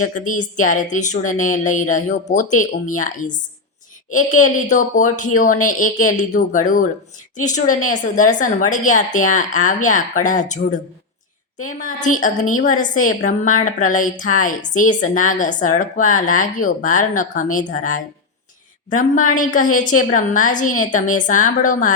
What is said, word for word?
જગદીશ ત્યારે ત્રિશૂળને લઈ રહ્યો પોતે ઉમિયા ઈશ. એકે લીધો પોઠિયો ને એકે લીધું ગળુર. ત્રિશૂળને સુદર્શન વળગ્યા ત્યાં આવ્યા કડા જોડ. તેમાંથી અગ્નિ વરસે બ્રહ્માંડ પ્રલય થાય. શેષ નાગ સળગવા લાગ્યો ભાર ન ખમે ધરાય. બ્રહ્માણી કહે છે બ્રહ્માજીને તમે સાંભળો